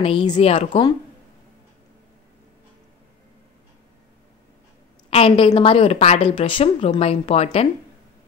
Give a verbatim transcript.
ஈஸியாக இருக்கும். அண்ட் இந்த மாதிரி ஒரு பேடல் ப்ரஷும் ரொம்ப இம்பார்ட்டன்ட்.